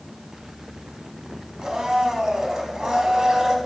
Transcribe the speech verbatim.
(no speech)